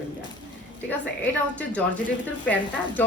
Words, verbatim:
ঠিক আছে, এটা হচ্ছে জর্জেটের ভিতর প্যান্টটা।